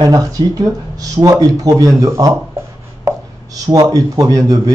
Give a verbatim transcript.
un article, soit il provient de A, soit il provient de B,